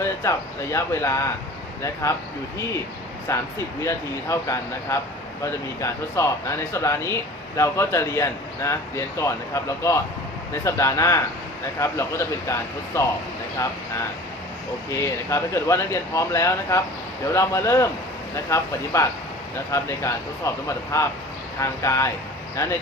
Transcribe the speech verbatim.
จะจับระยะเวลานะครับอยู่ที่สามสิบวินาทีเท่ากันนะครับก็จะมีการทดสอบนะในสัปดาห์นี้เราก็จะเรียนนะเรียนก่อนนะครับแล้วก็ในสัปดาห์หน้านะครับเราก็จะเป็นการทดสอบนะครับอ่าโอเคนะครับถ้าเกิดว่านักเรียนพร้อมแล้วนะครับเดี๋ยวเรามาเริ่มนะครับปฏิบัตินะครับในการทดสอบสมรรถภาพทางกายนะใน